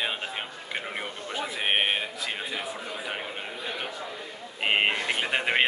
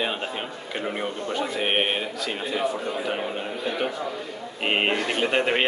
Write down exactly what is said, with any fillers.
de natación, que es lo único que puedes hacer sin hacer esfuerzo contra ningún objeto, y bicicleta te veía